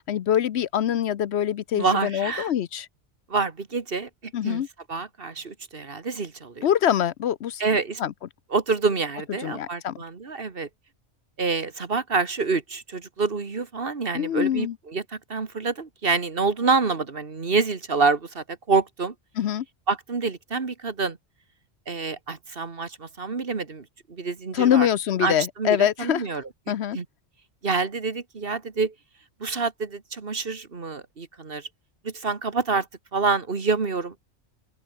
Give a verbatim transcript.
Hani, böyle bir anın ya da böyle bir tecrüben Var. oldu mu hiç? Var. Bir gece Hı hı. sabaha karşı üçte herhâlde zil çalıyor. Burada mı? Bu bu s Evet, is oturduğum yerde, Oturduğun yer, tamam. apartmanda, evet. Eee, sabaha karşı üç çocuklar uyuyor falan, yani, böyle bir Hımm. yataktan fırladım ki, yani, ne olduğunu anlamadım. Hani, niye zil çalar bu saatte? Korktum. Hı hı. Baktım delikten bir kadın. Eee, açsam mı açmasam mı bilemedim. Ç bir de zincir vardı. Tanımıyorsun bir de. Açtım bile, Evet. tanımıyorum. Hı hı. Geldi dedi ki, "Ya," dedi, "bu saatte" dedi, "çamaşır mı yıkanır? Lütfen kapat artık." falan, "Uyuyamıyorum."